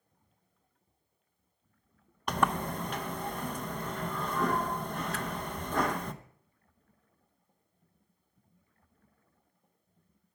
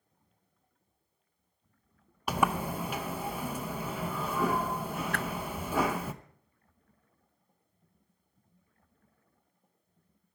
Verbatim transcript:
(no speech)